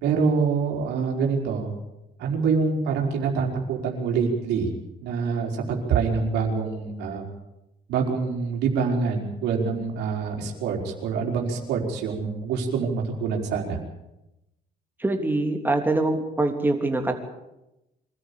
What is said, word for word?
Pero, ah, ganito, ano ba yung parang kinatatakutan mo lately na sa pag-try ng bagong, ah, bagong libangan tulad ng, ah, sports or ano bang sports yung gusto mong matutunan sana? Actually, ah, dalawang part yung pinaka